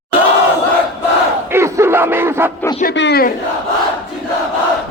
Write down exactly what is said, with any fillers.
ইসলামী ছাত্র শিবির